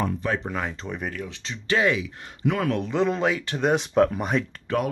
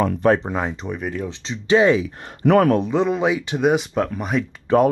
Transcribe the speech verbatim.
on Viper nine Toy Videos. Today, I know I'm a little late to this, but my dollar